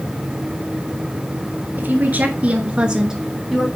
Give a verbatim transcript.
If you reject the unpleasant, you are